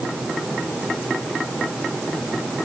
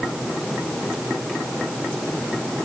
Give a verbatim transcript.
(no speech)